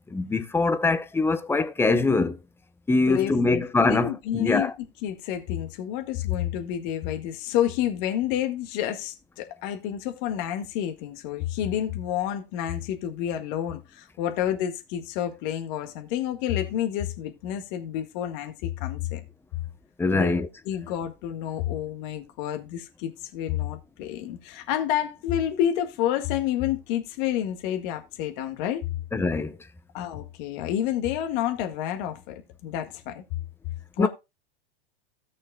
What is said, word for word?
Before that, he was quite casual. He used to make Playful. fun of, They yeah, like kids, I think. So what is going to be there by this? So he went there just, I think so, for Nancy, I think so. He didn't want Nancy to be alone. Whatever these kids are playing or something. Okay, let me just witness it before Nancy comes in. Then right. he got to know, oh my god, these kids were not playing. And that will be the first time even kids were inside the upside down, right? Right. Ah, okay. Yeah. Even they are not aware of it. That's why. No, What?